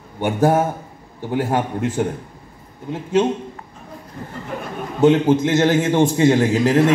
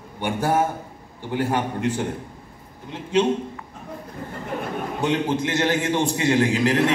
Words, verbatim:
वर्धा? तो बोले हाँ प्रोड्यूसर है। तो बोले क्यों? बोले पुतले जलेंगे तो उसके जलेंगे, मेरे नहीं।